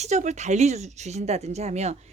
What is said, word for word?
시접을 달리 주신다든지 하면